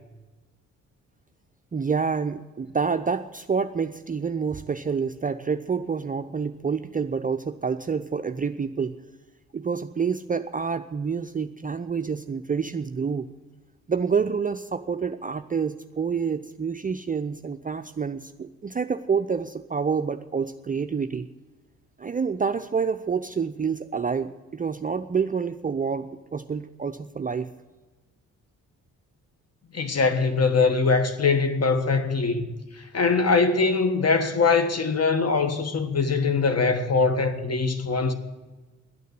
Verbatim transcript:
Yeah, and that that's what makes it even more special is that Red Fort was not only political but also cultural for every people. It was a place where art, music, languages, and traditions grew. The Mughal rulers supported artists, poets, musicians, and craftsmen. Inside the fort, there was a power but also creativity. I think that is why the fort still feels alive. It was not built only for war; it was built also for life. Exactly, brother. You explained it perfectly. And I think that's why children also should visit in the Red Fort at least once.